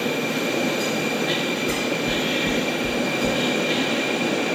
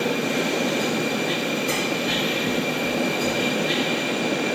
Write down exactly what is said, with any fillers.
(no speech)